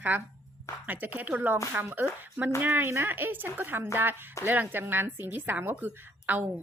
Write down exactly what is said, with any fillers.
ครับอาจจะแค่ทดลองทำเออมันง่ายนะเอ๊ะฉันก็ทำได้และหลังจากนั้นสิ่งที่สามก็คือเอา